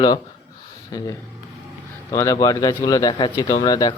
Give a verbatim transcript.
Hello, তোমাদের বট গাছগুলো দেখাচ্ছি, তোমরা দেখো।